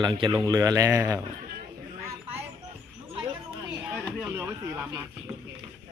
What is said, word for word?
กำลังจะลงเรือแล้ว